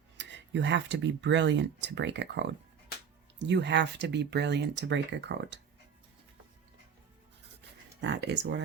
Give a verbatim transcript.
You have to be brilliant to break a code. You have to be brilliant to break a code. That is what